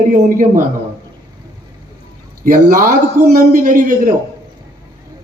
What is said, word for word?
ನಡೆಯುವವನಿಗೆ ಮಾನವ. ಎಲ್ಲದಕ್ಕೂ ನಂಬಿ ನಡಿಬೇಕ್ರಿ.